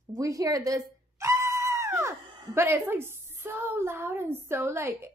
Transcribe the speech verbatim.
we hear this, ah! But it's like so loud and so like